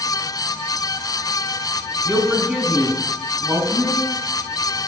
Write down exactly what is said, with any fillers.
You'll forgive me, won't you?